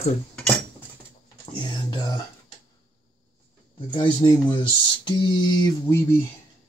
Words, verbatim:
Good. And uh, the guy's name was Steve Wiebe.